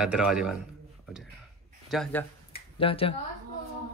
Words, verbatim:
दरवाजे वाला हो जाएगा। जा जा जा जा।